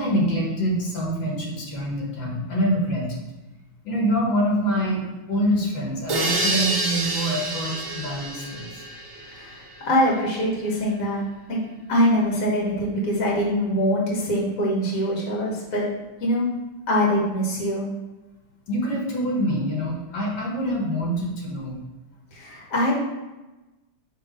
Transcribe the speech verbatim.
I neglected some friendships during that time and I regret it. You know, you're one of my oldest friends and I know that I need more effort to balance things. I appreciate you saying that. Like, I never said anything because I didn't want to seem clingy or jealous, but you know, I did miss you. You could have told me, you know, I, I would have wanted to know. I